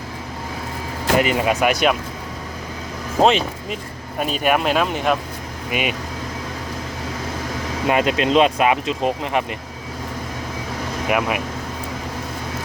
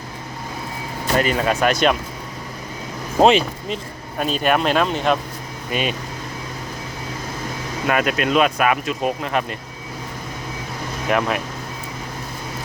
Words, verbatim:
ใต้ดินแล้วก็สายเชื่อมโอ้ยมีอันนี้แถมให้น้ำนี่ครับนี่น่าจะเป็นลวด สามจุดหก นะครับนี่แถมให้